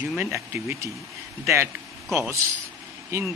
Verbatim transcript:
human activity that cause in